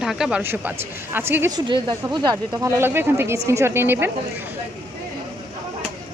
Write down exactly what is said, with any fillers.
ঢাকা বারোশো পাঁচ। আজকে কিছু ড্রেস দেখাবো, যার যেটা ভালো লাগবে এখান থেকে স্ক্রিনশট নিয়ে নেবেন।